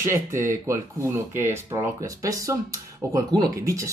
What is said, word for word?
Conoscete qualcuno che sproloquia spesso? O qualcuno che dice